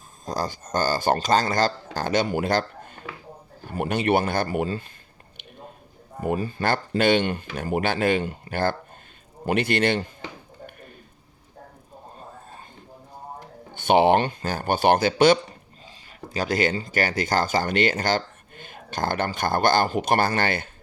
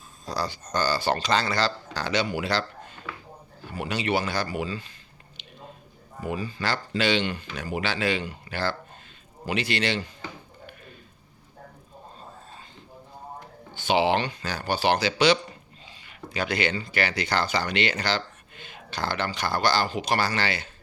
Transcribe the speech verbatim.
สองครั้งนะครับเริ่มหมุนนะครับหมุนทั้งยวงนะครับหมุนหมุนนับหนึ่งหมุนละหนึ่งนะครับหมุนอีกทีหนึ่งสองนะพอสองเสร็จปุ๊บนะครับจะเห็นแกนสีขาวสามอันนี้นะครับขาวดำขาวก็เอาหุบเข้ามาข้างใน